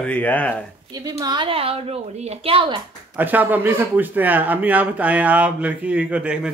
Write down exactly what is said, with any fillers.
रही है, ये बीमार है और रो रही है, क्या हुआ? अच्छा अब अम्मी से पूछते हैं। अम्मी आप बताएं, आप लड़की को देखने